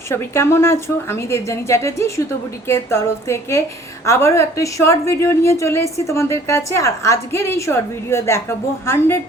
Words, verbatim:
সবাই কেমন আছো? আমি দেবযানী চ্যাটার্জি সুতো বুটিকের তরফ থেকে আবারও একটা শর্ট ভিডিও নিয়ে চলে এসেছি তোমাদের কাছে। আর আজকের এই শর্ট ভিডিও দেখাবো হান্ড্রেড